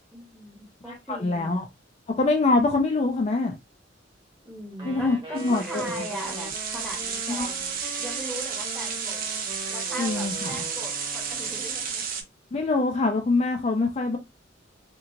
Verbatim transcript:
อืมไม่พอแล้วเขาก็ไม่งอเพราะเขาไม่รู้ค่ะแม่อืมอ่าใช่ไหมก็งอผู้ตัวเองชายอ่ะแบบขนาดมีแฟนยังไม่รู้เลยว่าแฟนโสดแล้วถ้าจริงแบบแฟค่ะนโสดคนอื่นไม่รู้ค่ะเพราะคุณแม่เขาไม่ค่อย